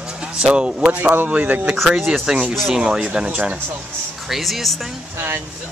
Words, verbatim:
So, what's probably the, the craziest thing that you've seen while you've been in China? Craziest thing? Uh,